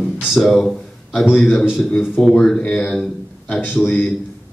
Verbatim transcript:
So I believe that we should move forward and actually